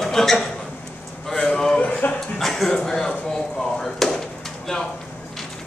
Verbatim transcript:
Okay, um, I got a phone call. Right? Now,